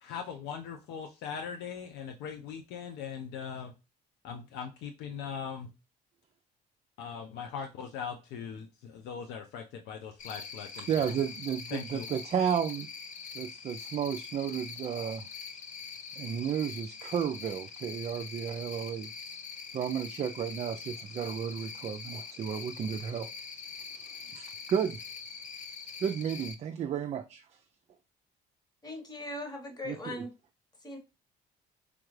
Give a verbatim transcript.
have a wonderful Saturday and a great weekend. And uh, I'm I'm keeping um, uh, my heart goes out to those that are affected by those flash floods. Yeah, the the, the, the, the town that's, that's most noted uh, in the news is Kerrville, K E R V I L L E. So I'm going to check right now, see if I've got a Rotary Club, and see what we can do to help. Good. Good meeting. Thank you very much. Thank you. Have a great Thank one. You. See you.